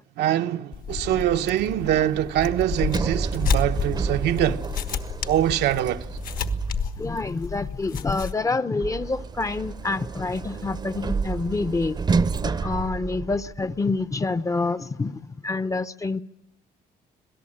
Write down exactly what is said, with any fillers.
And so you're saying that the kindness exists, but it's a hidden, overshadowed. Yeah, exactly. Uh, there are millions of kind acts right happening every day. Uh, neighbors helping each other, and uh, strangers